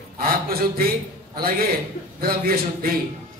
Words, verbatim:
ఆత్మశుద్ధి అలాగే ద్రవ్య శుద్ధి